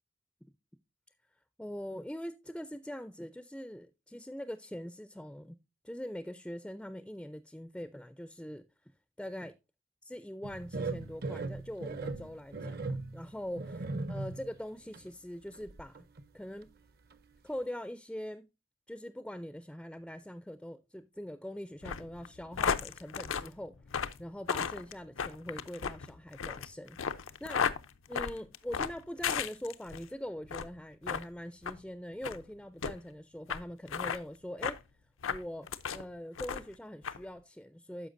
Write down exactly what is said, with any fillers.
哦，因为这个是这样子，就是其实那个钱是从，就是每个学生他们一年的经费本来就是大概是一万七千多块，就我们的州来讲，然后呃这个东西其实就是把可能扣掉一些，就是不管你的小孩来不来上课，都这这个公立学校都要消耗的成本之后，然后把剩下的钱回归到小孩本身。那嗯，我听到不赞成的说法，你这个我觉得还也还蛮新鲜的，因为我听到不赞成的说法，他们可能会认为说，哎，我呃公立学校很需要钱，所以